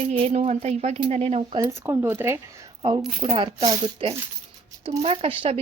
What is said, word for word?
ಏನು ಅಂತ ಇವಾಗಿಂದನೇ ನಾವು ಕಲಿಸ್ಕೊಂಡು ಹೋದರೆ ಅವ್ರಿಗೂ ಕೂಡ ಅರ್ಥ ಆಗುತ್ತೆ. ತುಂಬ ಕಷ್ಟ